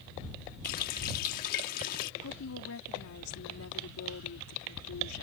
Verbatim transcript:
Hope you will recognize the inevitability of the conclusion.